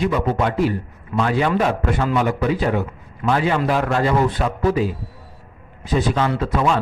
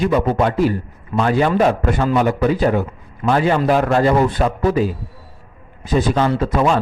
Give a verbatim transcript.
बापू पाटील, माजी आमदार प्रशांत मालक परिचारक, माजी आमदार राजाभाऊ सातपुते, शशिकांत चव्हाण